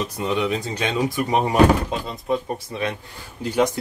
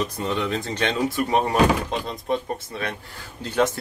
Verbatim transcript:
Oder wenn sie einen kleinen Umzug machen, machen ein paar Transportboxen rein und ich lasse die